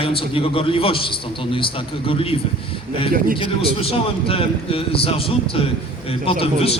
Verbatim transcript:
od niego gorliwości, stąd on jest tak gorliwy. Kiedy usłyszałem te zarzuty, potem wyszedł